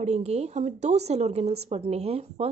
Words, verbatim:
पढ़ेंगे, हमें दो सेल ऑर्गेनल्स पढ़ने हैं। फर्स्ट